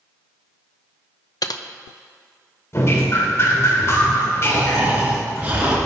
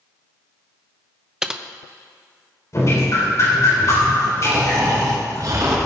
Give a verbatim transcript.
(no speech)